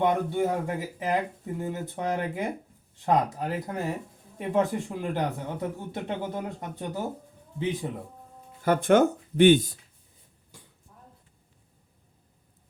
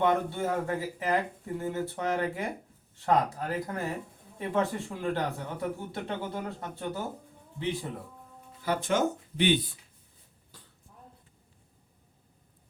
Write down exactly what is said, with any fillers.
বারো দুই হাতে থাকে এক, তিন দুগুণে ছয় আর একে সাত, আর এখানে এ পাশে শূন্যটা আছে, অর্থাৎ উত্তরটা কত হলো সাতশত বিশ হলো, সাতশো বিশ।